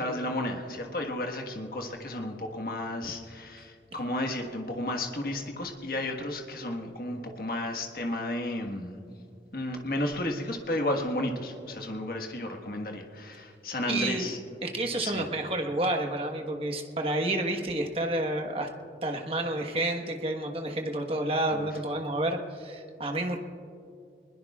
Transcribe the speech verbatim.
de la moneda, ¿cierto? Hay lugares aquí en Costa que son un poco más, ¿cómo decirte? Un poco más turísticos, y hay otros que son como un poco más tema de mm, menos turísticos, pero igual son bonitos, o sea, son lugares que yo recomendaría. San Andrés, Y es que esos son los sí, mejores lugares para mí, porque es para ir, viste, y estar eh, hasta las manos de gente, que hay un montón de gente por todos lados, que no te podemos ver. A mí mu-